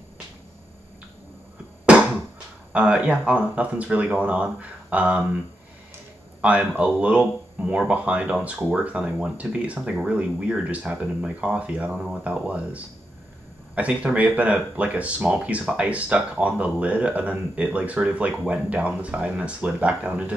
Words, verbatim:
uh, yeah, I don't know, nothing's really going on. Um, I'm a little more behind on schoolwork than I want to be. Something really weird just happened in my coffee. I don't know what that was. I think there may have been a like a small piece of ice stuck on the lid, and then it like sort of like went down the side and it slid back down into